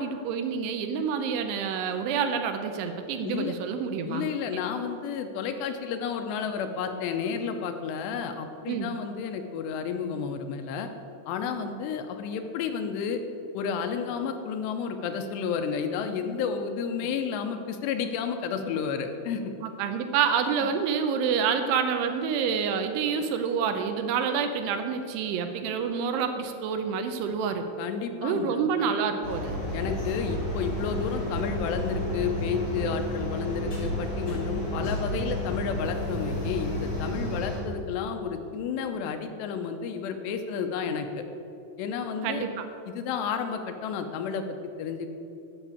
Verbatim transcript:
கூட்டிட்டு போயிருந்தீங்க. என்ன மாதிரியான உரையாடல்லாம் நடந்துச்சு? அத பத்தி என்கிட்ட இல்ல, கொஞ்சம் சொல்ல முடியுமா? இல்ல, இல்ல. நான் வந்து தொலைக்காட்சியில தான் ஒரு நாள் அவர பார்த்தேன். நேர்ல பார்க்கல. ம். அப்படிதான் வந்து எனக்கு ஒரு அறிமுகம் அவரு மேல. ஆனா வந்து அவரு எப்படி வந்து ஒரு அலுங்காம, குலுங்காம ஒரு கதை சொல்லுவாருங்க. இதாவது எந்த இதுவுமே இல்லாம பிசிறடிக்காம கதை சொல்லுவாரு. ஆ கண்டிப்பா. அதுல வந்து ஒரு அதுக்கான வந்து இதையும் சொல்லுவாரு. இதனால தான் இப்படி நடந்துச்சு அப்படிங்கிற ஒரு மோரல் ஆஃப் தி ஸ்டோரி மாரி சொல்லுவாரு. அதுவும் கண்டிப்பாங்க. ரொம்ப நல்லாருக்கும் அது. எனக்கு இப்போ இவ்ளோ தூரம் தமிழ் வளர்ந்திருக்கு, பேச்சு ஆற்றல் வளர்ந்திருக்கு, பட்டிமன்றம் பல வகையில தமிழ வளர்க்கிறோமே, இந்த தமிழ் வளர்த்ததுக்கெல்லாம் ஒரு சின்ன ஒரு அடித்தளம் வந்து இவர் பேசுனது தான் எனக்கு. ஏன்னா வந்து, கண்டிப்பா. இதுதான் ஆரம்ப கட்டம் நான் தமிழ பத்தி தெரிஞ்சுக்க